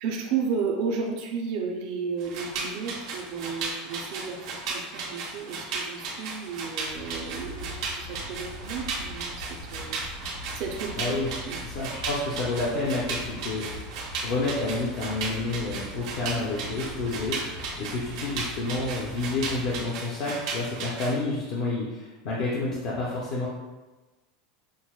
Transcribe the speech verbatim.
que je trouve, heu, aujourd'hui, heu, les, heu, les vidéos pour, heu, pour essayer d'approfondir un peu où est-ce que je suis et heu, et je trouve ça très important finalement cette, heu, cette Ah rupture. oui, c'est ça. Je pense que ça vaut la peine là que tu te remettes à la limite à un moment donné, heu, au calme avec eux, posé et que tu puisses justement, heu, vider complètement ton sac. Tu vois, c'est ta famille justement, ils malgré tout, même si tu as pas forcément